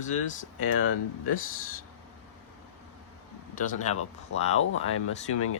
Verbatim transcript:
And this doesn't have a plow. I'm assuming